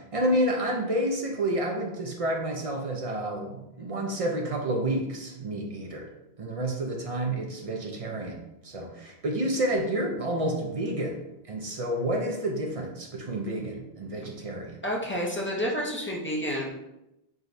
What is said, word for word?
And I mean, I'm basically, I would describe myself as a once every couple of weeks meat eater. And the rest of the time, it's vegetarian. So, but you said you're almost vegan. And so what is the difference between vegan and vegetarian? Okay, so the difference between vegan